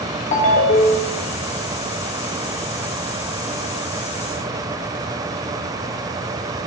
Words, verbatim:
(no speech)